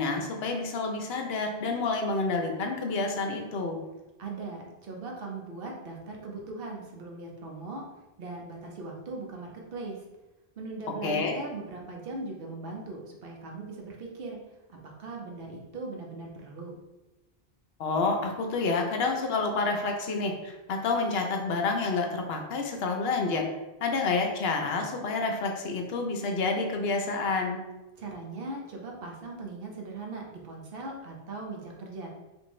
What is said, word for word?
supaya bisa lebih sadar dan mulai mengendalikan kebiasaan itu. Ada, coba kamu buat daftar kebutuhan sebelum lihat promo dan batasi waktu buka marketplace. Menunda Oke, belanja beberapa jam juga membantu supaya kamu bisa berpikir apakah benda itu benar-benar perlu. oh aku tuh ya kadang suka lupa refleksi nih atau mencatat barang yang nggak terpakai setelah belanja. Ada nggak ya cara supaya refleksi itu bisa jadi kebiasaan? Caranya, coba pasang pengingat sederhana di ponsel atau meja kerja.